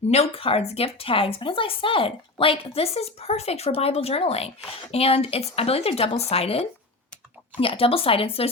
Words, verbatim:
note cards, gift tags. But as I said, like, this is perfect for Bible journaling. And it's, I believe they're double-sided. Yeah, double-sided. So there's